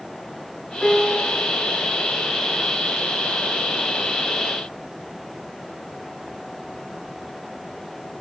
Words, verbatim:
(no speech)